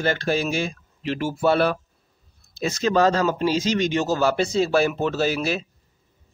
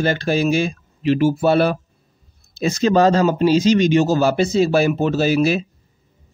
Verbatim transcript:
Select करेंगे YouTube वाला। इसके बाद हम अपनी इसी वीडियो को वापस से एक बार इंपोर्ट करेंगे